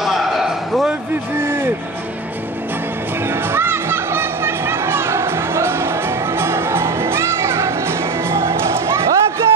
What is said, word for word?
Oi, Vivi!